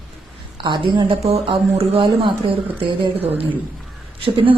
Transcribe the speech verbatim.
ആദ്യം കണ്ടപ്പോൾ ആ മുറിവാല് മാത്രമേ ഒരു പ്രത്യേകതയായിട്ട് തോന്നിയുള്ളൂ. പക്ഷെ പിന്നെ